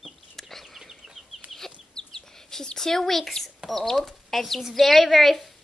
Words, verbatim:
She's two weeks old, and she's very, very